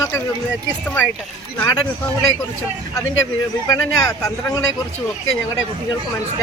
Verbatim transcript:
വ്യത്യസ്തമായിട്ട് നാടൻ വിഭവങ്ങളെക്കുറിച്ചും അതിൻ്റെ വിപണന തന്ത്രങ്ങളെക്കുറിച്ചും ഒക്കെ ഞങ്ങളുടെ കുട്ടികൾക്ക് മനസ്സിലാക്കി